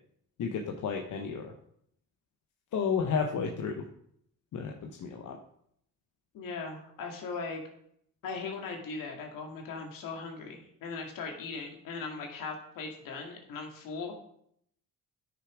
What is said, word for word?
you get the plate and you're oh halfway through. That happens to me a lot. Yeah, I feel like I hate when I do that. Like, oh my God, I'm so hungry. And then I start eating, and then I'm like half the plate's done and I'm full.